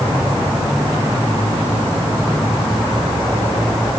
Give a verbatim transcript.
(no speech)